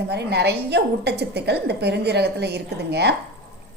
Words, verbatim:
இந்த மாதிரி நிறைய ஊட்டச்சத்துக்கள் இந்த பெருஞ்சீரகத்தில் இருக்குதுங்க.